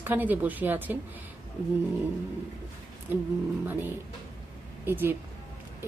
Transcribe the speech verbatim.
এখানে যে বসে আছেন মানে এই যে